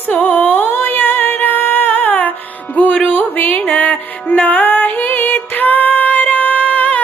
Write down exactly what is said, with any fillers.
सोयरा गुरु bin नाही थारा।